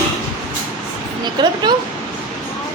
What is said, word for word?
Ini kerap tu.